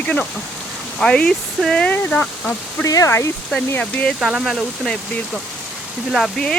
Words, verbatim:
குடிக்கணும். ஐஸு தான், அப்படியே ஐஸ் தண்ணி அப்படியே தலை மேலே ஊற்றினா எப்படி இருக்கும், இதில் அப்படியே